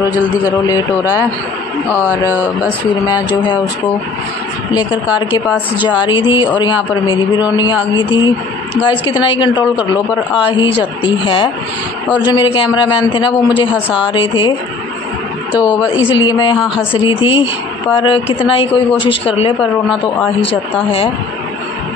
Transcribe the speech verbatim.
जल्दी करो, लेट हो रहा है। और बस फिर मैं जो है उसको लेकर कार के पास जा रही थी और यहाँ पर मेरी भी रोनी आ गई थी। गाइस कितना ही कंट्रोल कर लो पर आ ही जाती है। और जो मेरे कैमरामैन थे ना वो मुझे हंसा रहे थे, तो इसलिए मैं यहाँ हंस रही थी। पर कितना ही कोई कोशिश कर ले पर रोना तो आ ही जाता है।